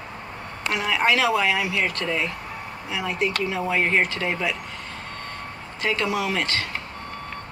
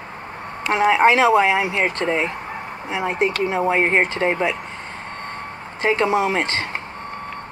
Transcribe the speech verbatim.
And I, I know why I'm here today. And I think you know why you're here today, but take a moment